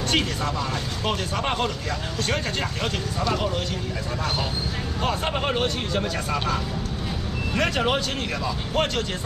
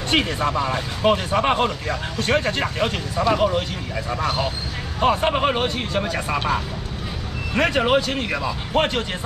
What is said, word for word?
四条三百来，五条三百块落去啊！有想要食这六条，就三百块落去青鱼，来三百块。好，三百块落去青鱼，想要食三百？唔要食落去青鱼的无？我招一个。